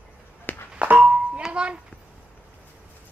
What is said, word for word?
Dạ con.